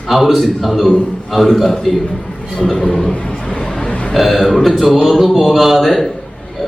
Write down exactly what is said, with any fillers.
ആ ഒരു സിദ്ധാന്തവും ആ ഒരു കഥയും സന്ദർഭങ്ങളും ഒട്ടും ചോർന്നു പോകാതെ